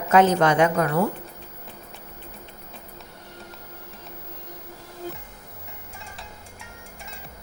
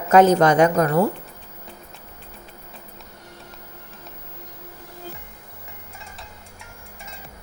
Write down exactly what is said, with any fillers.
தக்காளி வதங்கணும்.